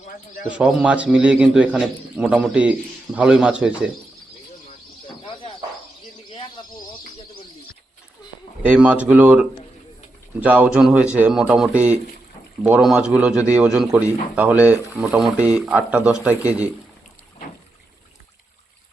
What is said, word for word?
তো সব মাছ মিলিয়ে কিন্তু এখানে মোটামুটি ভালোই মাছ হয়েছে। এই মাছগুলোর যা ওজন হয়েছে, মোটামুটি বড় মাছগুলো যদি ওজন করি তাহলে মোটামুটি আটটা দশটা কেজি।